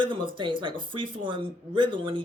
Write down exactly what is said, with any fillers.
rhythm of things, like a free-flowing rhythm when he